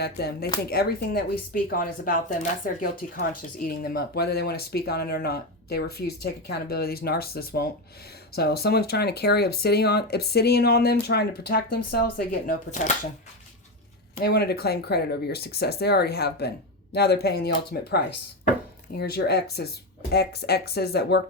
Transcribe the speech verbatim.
at them. They think everything that we speak on is about them. That's their guilty conscience eating them up, whether they want to speak on it or not. They refuse to take accountability. These narcissists won't. So someone's trying to carry obsidian on, obsidian on them, trying to protect themselves. They get no protection. They wanted to claim credit over your success. They already have been. Now they're paying the ultimate price. Here's your exes, ex-exes that worked